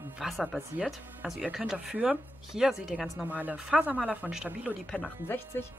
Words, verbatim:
wasserbasiert. Also ihr könnt dafür, hier seht ihr ganz normale Fasermaler von Stabilo, die Pen achtundsechzig.